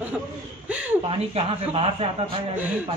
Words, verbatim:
पानी कहाँ से बाहर से आता था या यही